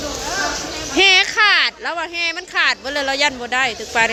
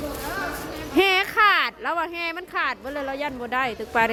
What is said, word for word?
แห่ขาดแล้วว่าแห่มันขาดเวลาเรายันบ่ได้ตึกปลา